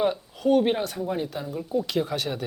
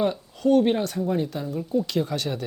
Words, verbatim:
호흡이랑 상관이 있다는 걸 꼭 기억하셔야 돼요.